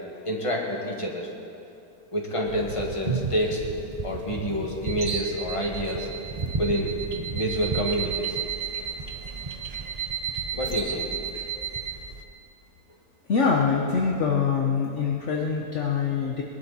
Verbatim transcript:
interact with each other with content such as text or videos, images or ideas within visual communities. What do you think? Yeah, I think um, in present time